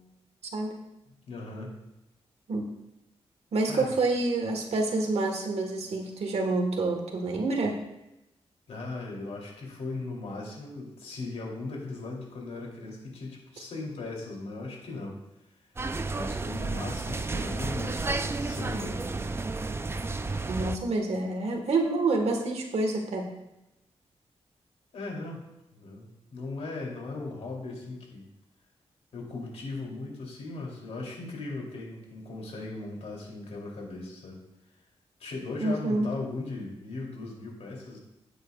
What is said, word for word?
sabe? Hum. Mas qual É. foi as peças máximas, assim, que tu já montou? Tu lembra? Ah, eu acho que foi no máximo, se em algum daqueles lá, quando eu era criança, que tinha tipo cem peças, mas eu acho que não. Eu acho que no máximo foi umas cinquenta. Nossa, mas é, é, é bom, é bastante coisa até. É, não. Não é, não é um hobby assim que eu cultivo muito assim, mas eu acho incrível quem, quem consegue montar assim um quebra-cabeça, sabe? Chegou já a montar Uhum. algum de mil, duas mil peças?